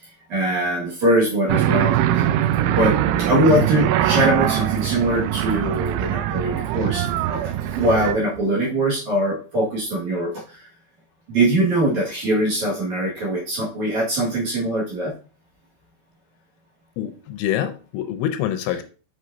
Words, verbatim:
and the first one as well. But I would like to chat about something similar to the Napoleonic Wars. While the Napoleonic Wars are focused on Europe, did you know that here in South America we had, some, we had something similar to that? W- Yeah, Wh- which one is like?